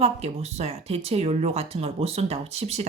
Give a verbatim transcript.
밖에 못 써요. 대체 연료 같은 걸 못 쏜다고 칩시다.